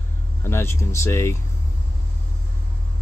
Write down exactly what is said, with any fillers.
and as you can see,